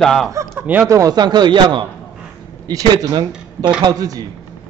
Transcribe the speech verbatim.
傻，你要跟我上课一样哦，一切只能都靠自己。